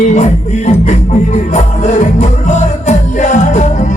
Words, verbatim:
കല്യാണം